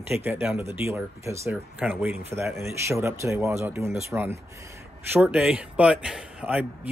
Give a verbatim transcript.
take that down to the dealer because they're kind of waiting for that, and it showed up today while I was out doing this run. Short day, but I